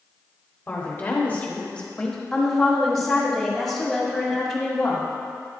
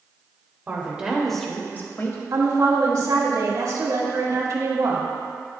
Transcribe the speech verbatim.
Farther down the street was the point. On the following Saturday Esther went for an afternoon walk.